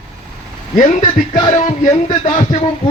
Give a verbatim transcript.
എന്ത് ധിക്കാരവും എന്ത് ദാസ്യവും